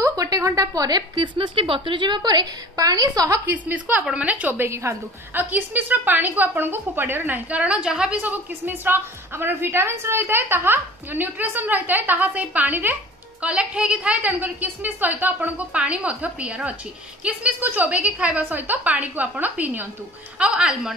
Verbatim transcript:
गोटे घंटा पर किसमिस टी बतुरी जावा पर पानी सह किसमिस को आपण माने चोबेकी खांतु। आ किसमिस रो पानी को आपण को फोपाडियार नाही, कारण जहाँ भी सब किसमिस रो हमर विटामिन्स रही थाए ताहा न्यूट्रिशन रही थाए ताहा से पानी रे कलेक्ट होगी थाए। तेणुकर किसमिस सहित आपण को पानी मध्य पियार अछि। किसमिस को चोबेकी खाइबा सहित पानी को आपण पी नियंतु। आ आलमंड